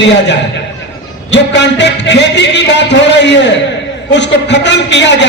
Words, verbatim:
किया जाए। जो कॉन्ट्रैक्ट खेती की बात हो रही है उसको खत्म किया जाए।